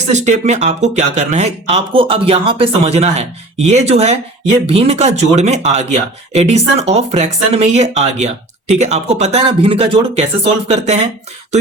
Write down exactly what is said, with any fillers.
इस स्टेप में आपको क्या करना है, आपको अब यहां पे समझना है, ये जो है ये भिन्न का जोड़ में आ गया, एडिशन ऑफ फ्रैक्शन में ये आ गया। ठीक है, आपको पता है ना भिन्न का जोड़ कैसे सॉल्व करते हैं। तो